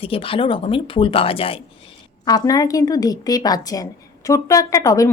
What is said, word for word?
থেকে ভালো রকমের ফুল পাওয়া যায়। আপনারা কিন্তু দেখতেই পাচ্ছেন ছোট্ট একটা টবের